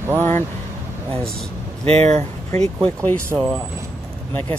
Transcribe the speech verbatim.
burn is there pretty quickly. So like I